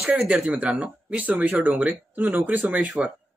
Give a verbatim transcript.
नमस्कार विद्यार्थी मित्रांनो, मी सोमेश्वर डोंगरे, तुमचं नोकरी सोमेश्वर